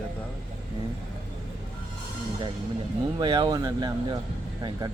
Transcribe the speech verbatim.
મુંબઈ આવો ને એટલે આમ જો કાંઈ